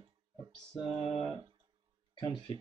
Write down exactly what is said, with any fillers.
Oops, uh, config